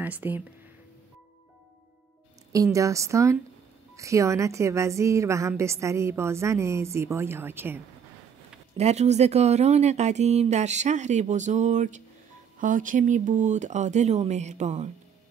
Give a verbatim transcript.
هستیم. این داستان خیانت وزیر و همبستری با زن زیبای حاکم. در روزگاران قدیم در شهری بزرگ حاکمی بود عادل و مهربان.